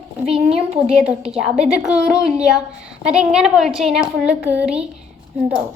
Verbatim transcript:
പിന്നെയും പുതിയ തൊട്ടിക്ക. അപ്പം ഇത് കീറില്ല. മറ്റേ ഇങ്ങനെ പൊളിച്ച് കഴിഞ്ഞാൽ ഫുള്ള് കീറി എന്താവും.